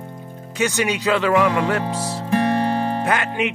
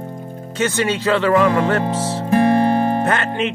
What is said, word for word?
kissing each other on the lips, patting each